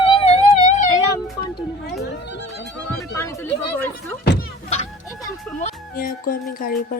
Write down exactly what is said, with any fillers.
আমি গাড়িৰ পৰা